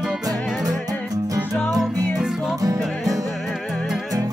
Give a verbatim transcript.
(no speech)